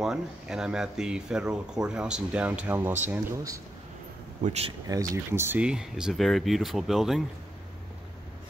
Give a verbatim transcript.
And I'm at the Federal Courthouse in downtown Los Angeles, which, as you can see, is a very beautiful building.